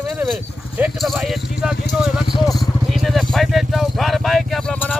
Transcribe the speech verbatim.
एक दफा ये चीज़ा गिनो रखो इन्हें फायदे जाओ घर बाए के अपना मना